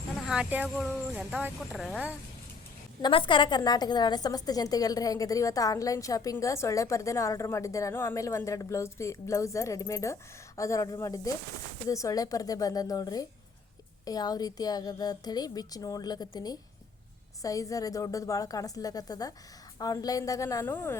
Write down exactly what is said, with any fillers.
ನನ್ನ ಹಾಟ್ಯಾಗಳು ಎಂಥವು ಹಾಕಿಕೊಟ್ರ. ನಮಸ್ಕಾರ ಕರ್ನಾಟಕದ ನಾಡ ಸಮಸ್ತ ಜನತೆಗೆ ಎಲ್ಲರೂ ಹೆಂಗಿದ್ರಿ. ಇವತ್ತು ಆನ್ಲೈನ್ ಶಾಪಿಂಗ್ ಸೊಳ್ಳೆ ಪರ್ದೆನ ಆರ್ಡರ್ ಮಾಡಿದ್ದೆ ನಾನು. ಆಮೇಲೆ ಒಂದೆರಡು ಬ್ಲೌಸ್ ಬ್ಲೌಸ್ ರೆಡಿಮೇಡ್ ಅದನ್ನು ಆರ್ಡರ್ ಮಾಡಿದ್ದೆ. ಇದು ಸೊಳ್ಳೆ ಪರ್ದೆ ಬಂದದ್ದು ನೋಡ್ರಿ, ಯಾವ ರೀತಿ ಆಗದ ಅಂಥೇಳಿ ಬಿಚ್ಚಿ ನೋಡ್ಲಕತ್ತೀನಿ. ಸೈಜರ್ ದೊಡ್ಡದು ಭಾಳ ಕಾಣಿಸ್ಲಕತ್ತದ. ಆನ್ಲೈನ್ದಾಗ ನಾನು